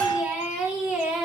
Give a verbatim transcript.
(no speech)